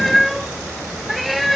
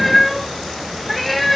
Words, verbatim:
(no speech)